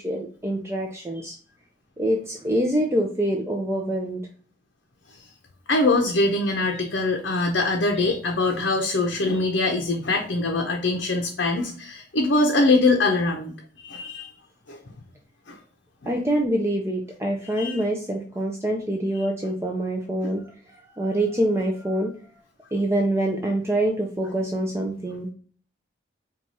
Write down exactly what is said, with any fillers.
interactions. It's easy to feel overwhelmed. I was reading an article uh, the other day about how social media is impacting our attention spans. It was a little alarming. I can't believe it. I find myself constantly rewatching for my phone, uh, reaching my phone, even when I'm trying to focus on something.